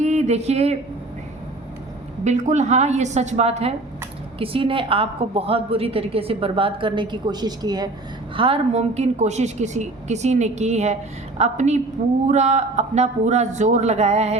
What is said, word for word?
देखिए बिल्कुल हाँ, ये सच बात है, किसी ने आपको बहुत बुरी तरीके से बर्बाद करने की कोशिश की है। हर मुमकिन कोशिश किसी किसी ने की है, अपनी पूरा अपना पूरा जोर लगाया है